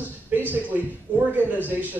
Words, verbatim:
Basically, organization